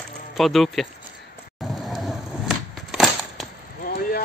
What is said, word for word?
Po dupie.